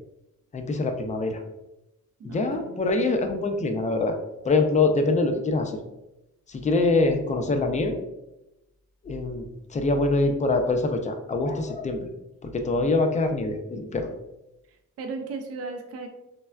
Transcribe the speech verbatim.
Ahí empieza la primavera. Ya, por ahí es, es un buen clima, la verdad. Por ejemplo, depende de lo que quieras hacer. Si quieres conocer la nieve, eh, sería bueno ir por, a- por esa fecha, agosto, septiembre, porque todavía va a quedar nieve del invierno. Pero ¿en qué ciudades cae?